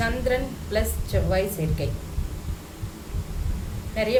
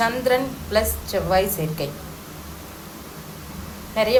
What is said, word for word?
சந்திரன் plus செவ்வாய் சேர்க்கை. நிறைய